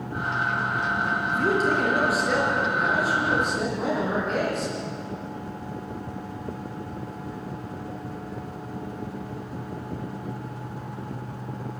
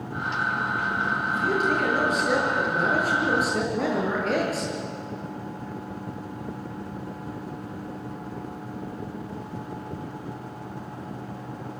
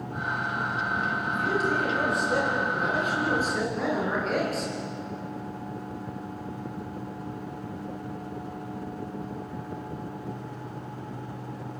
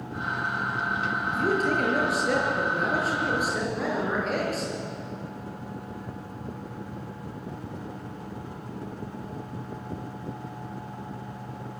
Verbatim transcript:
you take another step, I bet you don't set my number X.